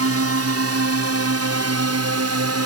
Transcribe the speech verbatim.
(no speech)